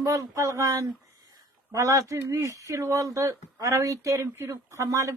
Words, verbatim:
Болып қалған. Баласы үш жыл болды. Арабеттерім жүріп, қамалып